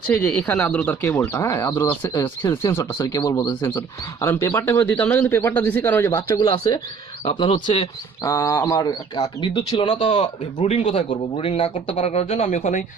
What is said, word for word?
সেই যে এখানে আর্দ্রতার কেবলটা, হ্যাঁ আর্দ্রতার সেন্সরটা, সরি কেবল বলতে সেন্সর। আর আমি পেপারটা এভাবে দিতাম না, কিন্তু পেপারটা দিছি কারণ ওই যে বাচ্চাগুলো আছে আপনার হচ্ছে আমার বিদ্যুৎ ছিল না, তো ব্রুডিং কোথায় করবো, ব্রুডিং না করতে পারার জন্য আমি ওখানে